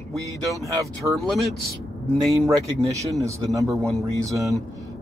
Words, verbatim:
We don't have term limits. Name recognition is the number one reason